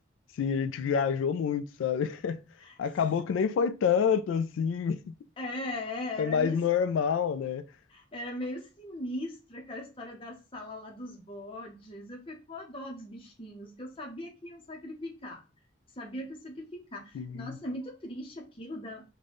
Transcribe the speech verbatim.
Sim, a gente viajou muito, sabe? Acabou que nem foi tanto, assim. É, é, Foi era mais meio, normal, né? era meio sinistra aquela história da sala lá dos bodes. Eu fiquei com a dó dos bichinhos, que eu sabia que iam sacrificar. Sabia que ia sacrificar. Sim. Nossa, é muito triste aquilo da